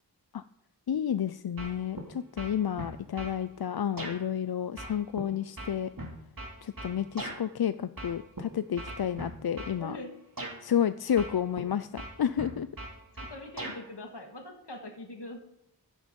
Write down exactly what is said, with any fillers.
あ、いいですね。ちょっと今いただいた案をいろいろ参考にして、ちょっとメキシコ計画立てていきたいなって今、すごい強く思いました。ちょっと見てみてください。また使ったら聞いてください。